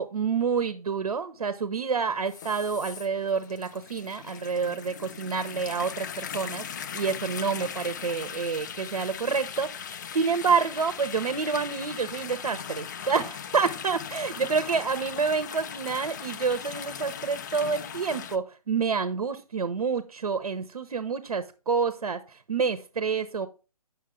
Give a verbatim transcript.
muy duro, o sea, su vida ha estado alrededor de la cocina, alrededor de cocinarle a otras personas, y eso no me parece eh, que sea lo correcto. Sin embargo, pues yo me miro a mí y yo soy un desastre. Yo creo que a mí me ven cocinar y yo soy un desastre todo el tiempo. Me angustio mucho, ensucio muchas cosas, me estreso,